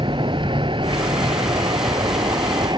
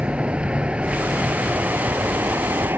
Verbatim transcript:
(no speech)